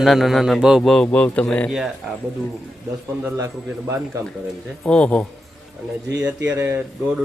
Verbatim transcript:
ના ના ના ના બહુ બહુ બહુ તમે આ બધું દસ પંદર લાખ રૂપિયાનું બાંધકામ કરેલ છે. ઓહો. અને જે અત્યારે દોઢ